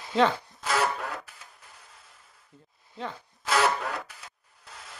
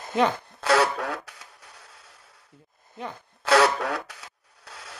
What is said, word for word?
Ja. Ja.